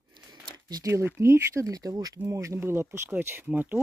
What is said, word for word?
сделать нечто для того, чтобы можно было опускать мотор.